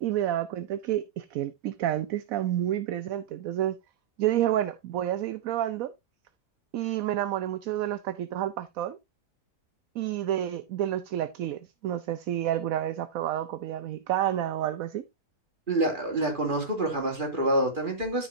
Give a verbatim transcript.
y me daba cuenta que es que el picante está muy presente. Entonces yo dije, bueno, voy a seguir probando y me enamoré mucho de los taquitos al pastor y de, de los chilaquiles. No sé si alguna vez has probado comida mexicana o algo así. La, la conozco, pero jamás la he probado. También tengo